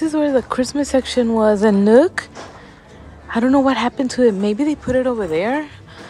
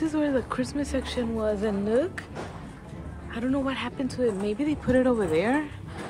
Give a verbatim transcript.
This is where the Christmas section was, and look, I don't know what happened to it. Maybe they put it over there.